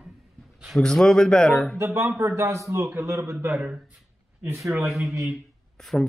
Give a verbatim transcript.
Looks a little bit better. Well, the bumper does look a little bit better if you're like maybe from